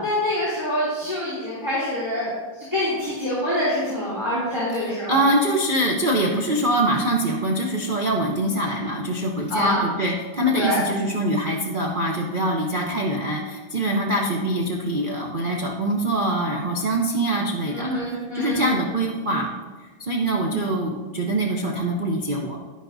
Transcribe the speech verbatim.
那那个时候就已经开始跟你提结婚的事情了吗？二十三岁的时候。嗯，就是就也不是说马上结婚，就是说要稳定下来嘛，就是回家，对不啊，对？他们的意思就对。是说女孩子的话就不要离家太远，基本上大学毕业就可以，呃，回来找工作，然后相亲啊之类的，嗯哼，就是这样的嗯。规划。所以呢，我就觉得那个时候他们不理解我。